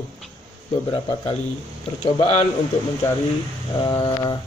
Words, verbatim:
beberapa kali percobaan untuk mencari uh,